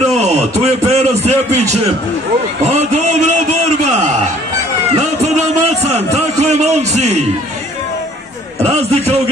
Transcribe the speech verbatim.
Tu je Pero s Ljepićem. A dobra borba. Napada Macan, tako je momci. Razlika u